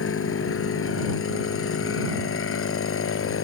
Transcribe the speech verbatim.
(no speech)